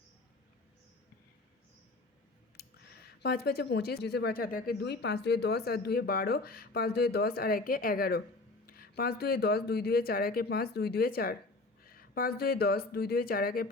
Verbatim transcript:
পাঁচ পাঁচে পঁচিশ, পঁচিশে বার সাত একে দুই, পাঁচ দুয়ে দশ আর দুয়ে বারো, পাঁচ দুয়ে দশ আর একে এগারো, পাঁচ দুয়ে দশ, দুই দুয়ে চার একে পাঁচ, দুই দুয়ে চার, পাঁচ দুয়ে দশ, দুই দুয়ে চার একে